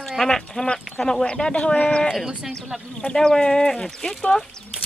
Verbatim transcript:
Sama sama sama we dadah we. Dadah we. Itu.